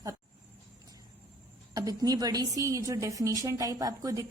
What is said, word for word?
अब अब इतनी बड़ी सी ये जो डेफिनेशन टाइप आपको दिख